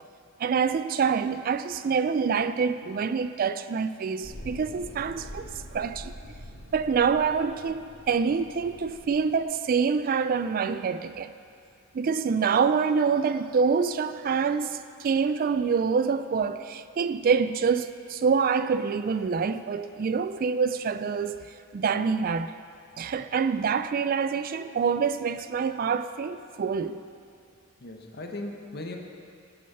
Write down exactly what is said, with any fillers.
And as a child, I just never liked it when he touched my face because his hands felt scratchy. But now I would give anything to feel that same hand on my head again. Because now I know that those rough hands came from years of work. He did just so I could live a life with, you know, fewer struggles than he had. And that realization always makes my heart feel full. Yes, I think many